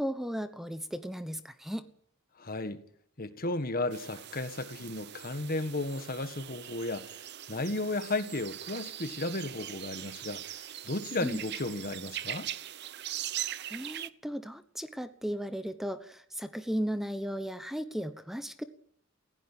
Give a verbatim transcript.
方法が効率的なんですかね。はい。え興味がある作家や作品の関連本を探す方法や、内容や背景を詳しく調べる方法がありますが、どちらにご興味がありますか？えーと、どっちかって言われると、作品の内容や背景を詳しく